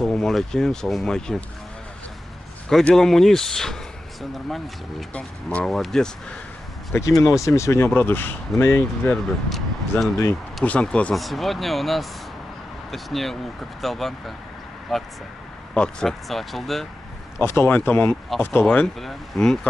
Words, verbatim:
Салам алейкум, салам алейкум. Как дела, Мунис? Все нормально, все пучком. Молодец. Какими новостями сегодня обрадуешь? Сегодня у нас, точнее у Капиталбанка, акция. Акция. Акция açıldı. Автолайн таман. Автолайн.